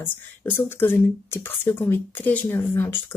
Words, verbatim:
Eu sou de casamento, tipo, recebi o convite três meses antes do